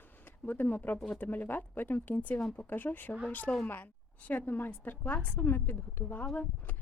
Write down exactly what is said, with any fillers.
Будемо пробувати малювати, потім в кінці вам покажу, що вийшло у мене. Ще до майстер-класу ми підготували